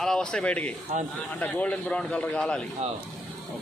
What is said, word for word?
అలా వస్తాయి బయటికి, అంటే గోల్డెన్ బ్రౌన్ కలర్ కాలాలి.